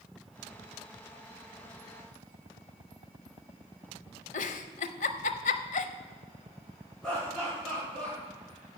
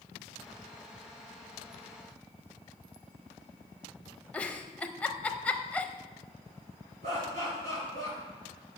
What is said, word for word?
(no speech)